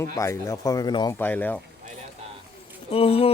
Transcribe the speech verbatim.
ไปแล้วพ่อแม่พี่น้องไปแล้ว